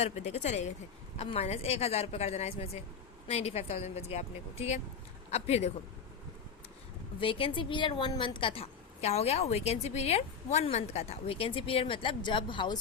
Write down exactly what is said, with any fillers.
रुपये देकर चले गए थे। अब माइनस एक हज़ार रुपये कर देना इसमें से, नाइन्टी फाइव थाउजेंड बच गया अपने को, ठीक है। अब फिर देखो वैकेंसी पीरियड वन मंथ का था, क्या हो गया, वैकेंसी पीरियड वन मंथ का था। वैकेंसी पीरियड मतलब जब हाउस